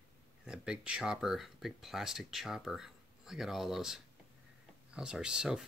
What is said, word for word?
And a big chopper, big plastic chopper. Look at all those. Those are so